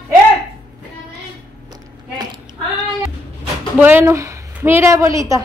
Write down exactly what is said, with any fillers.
¿Eh? ¿Qué? Ah, ya. Bueno, mira, abuelita.